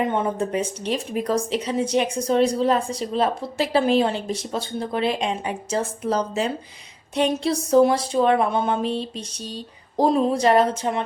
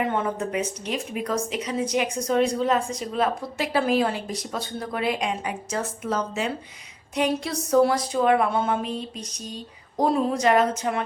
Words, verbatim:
One of the best gift because এখানে যে অ্যাক্সেসরিজগুলো আছে সেগুলো প্রত্যেকটা মেয়েই অনেক বেশি পছন্দ করে and I just love them. Thank you so much to our মামা মামি, পিসি, অনু, যারা হচ্ছে আমার